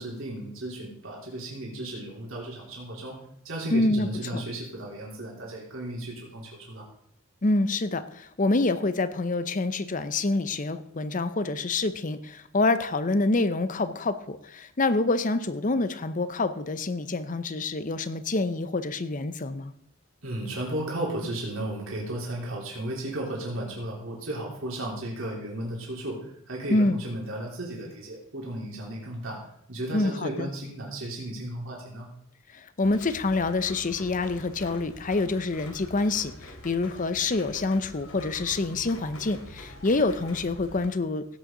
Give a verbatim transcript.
是订名咨询，把这个心理知识融入到日常生活中，教心理知嗯，识呢，就像那不错。学习辅导一样自然，大家也更愿意去主动求助了。嗯，是的，我们也会在朋友圈去转心理学文章或者是视频，偶尔讨论的内容靠不靠谱。那如果想主动的传播靠谱的心理健康知识，有什么建议或者是原则吗？嗯，传播靠谱知识呢，我们可以多参考权威机构和正版出版物，最好附上这个原文的出处，还可以和同学嗯们聊聊自己的理解，互动影响力更大。你觉得大嗯，家最好的。关心哪些心理健康话题呢？我们最常聊的是学习压力和焦虑，还有就是人际关系，比如和室友相处，或者是适应新环境。也有同学会关注